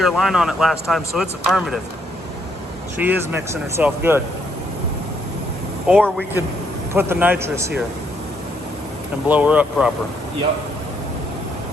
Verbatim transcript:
line on it last time, so it's affirmative. She is mixing herself good. Or we could put the nitrous here and blow her up proper. Yep.